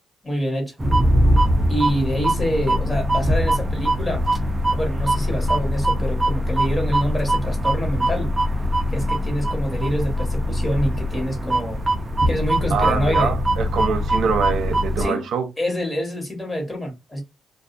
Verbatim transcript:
muy bien hecha. Y de ahí se, o sea, basada en esa película, bueno, no sé si basado en eso, pero como que le dieron el nombre a ese trastorno mental, que es que tienes como delirios de persecución y que tienes como, que eres muy Ah, conspiranoide. mira, es como un síndrome de, de Truman Sí, Show. es el, es el síndrome de Truman. Así-